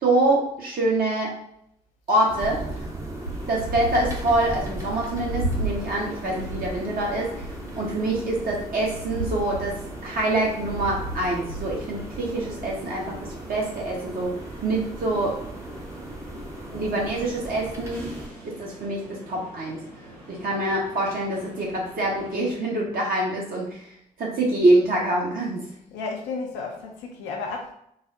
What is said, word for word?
so schöne Orte. Das Wetter ist toll, also im Sommer zumindest, nehme ich an. Ich weiß nicht, wie der Winter dort ist. Und für mich ist das Essen so das Highlight Nummer eins. So, ich finde griechisches Essen einfach das beste Essen. So mit so libanesisches Essen ist das für mich das Top eins. Ich kann mir vorstellen, dass es dir gerade sehr gut geht, wenn du daheim bist und Tzatziki jeden Tag haben kannst. Ja, ich stehe nicht so auf Tzatziki, aber ab